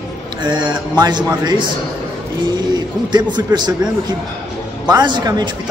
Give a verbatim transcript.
é, mais uma vez, e com o tempo eu fui percebendo que basicamente o que